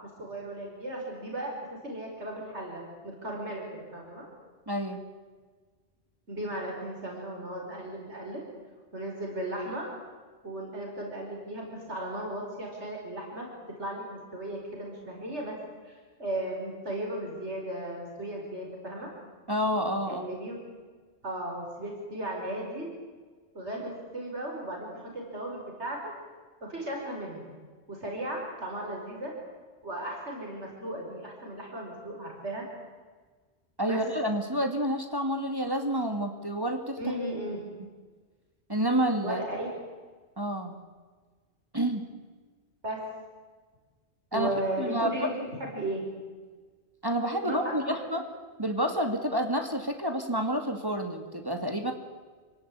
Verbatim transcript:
مش صغير ولا كبير، عشان دي بقى اساس اللي هي الكباب الحله متكرمله كده، فاهمه؟ ايوه. بمعلقتين سمنه، ونقعد نقلب نقلب وننزل باللحمه، ونفضل نقلب فيها بس على نار واطيه، عشان اللحمه بتطلع لك مستويه كده مش مهريه بس، آه، متطيبه بزياده، مستويه زياده، فاهمه؟ اه اه. تقلبيه، اه، وتسيبيها تستوي على الهادي لغايه ما تستوي بقى، وبعدين تحطي التوابل بتاعتك. مفيش اسهل منها، وسريعه طعمها لذيذه، واحسن من المسلوقه دي، احسن من اللحمه المسلوقه، عارفاها؟ ايوه، بس لا المسلوقه دي ملهاش طعم ولا ليها لازمه وما بت... ولا م بتفتح. -م -م. انما ال ولا اي. اه. بس. انا وانت فاكره. قولي لي انت بتحبي ايه؟ انا بحب م؟ برضه اكتر. اللحمه بالبصل، بتبقى نفس الفكره بس معموله في الفرن، بتبقى تقريبا